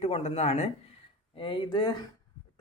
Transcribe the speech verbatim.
കൊണ്ടുവന്നതാണ് ഇത്.